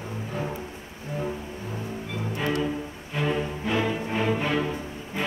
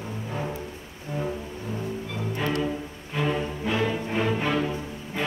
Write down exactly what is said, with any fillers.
(no speech)